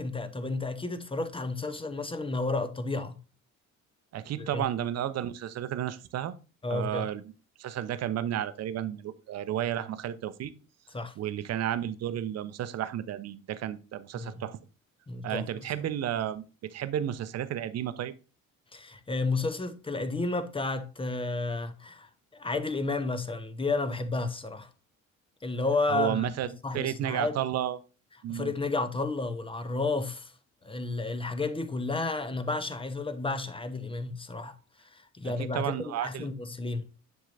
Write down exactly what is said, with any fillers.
انت طب انت اكيد اتفرجت على مسلسل مثلا ما وراء الطبيعة. اكيد طبعا، ده من افضل المسلسلات اللي انا شفتها. اه آه، بجد. المسلسل ده كان مبني على تقريبا رو- روايه لاحمد خالد توفيق، صح. واللي كان عامل دور المسلسل احمد امين. ده كان مسلسل تحفه. آه، انت تحفة. بتحب ال- آه، بتحب المسلسلات القديمه طيب؟ آه، المسلسلات القديمة بتاعت آه، عادل إمام مثلا دي أنا بحبها الصراحة. اللي هو هو مثلا صاحب فرقه ناجي عطا السعادة، الله. فرقة مم. ناجي عطا الله والعراف، ال- الحاجات دي كلها أنا بعشق، عايز أقول لك بعشق عادل إمام الصراحة. يعني اكيد بعتبره طبعا. من أحسن عادل الممثلين.